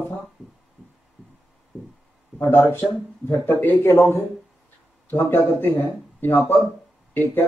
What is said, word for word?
था, direction vector A के along है, तो हम क्या करते हैं यहाँ पर ए कैप